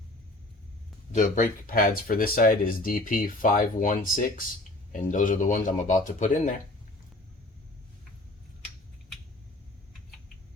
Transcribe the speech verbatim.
The brake pads for this side is D P five one six, and those are the ones I'm about to put in there.